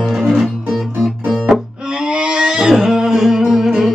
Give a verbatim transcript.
(no speech)